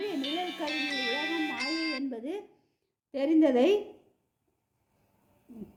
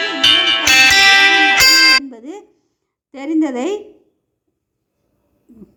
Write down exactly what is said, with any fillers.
என்பது தெரிந்ததை